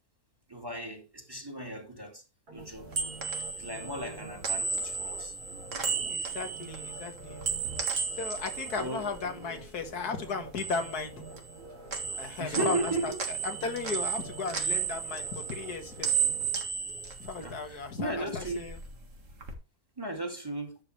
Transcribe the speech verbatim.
over here, especially when you're good at your job. It's like more like an advantage for us. Exactly, exactly. So I think I will So, have that mind first. I have to go and build that mind. Uh, before I will not start. I'm telling you, I have to go and learn that mind for three years first. Before I will start, I'll no, I start, I'll just start feel, saying, no, I just feel